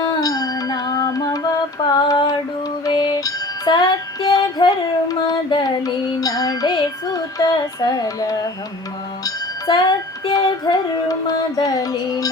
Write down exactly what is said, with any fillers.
ನಾಮವ ಪಾಡುವೆ ಸತ್ಯ ಧರ್ಮದಲ್ಲಿ ನಡೆಸುತ್ತ ಸಲಹಮ್ಮ ಸತ್ಯ ಧರ್ಮದಲ್ಲಿ